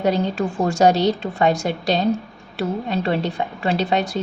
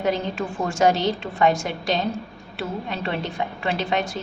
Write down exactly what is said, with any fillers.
करेंगे to four tsar eight, to five tsar ten, to and twenty five, twenty five three